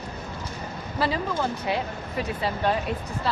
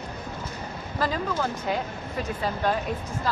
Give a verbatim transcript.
My number one tip for December is to start